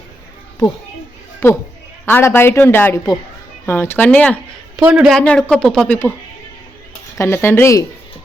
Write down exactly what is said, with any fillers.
పో పో, ఆడ బయట ఉండి ఆడి పో. కన్నయ్య పో, నువ్వు డాడీని అడుక్కో పో పాపి పో. కన్న తండ్రి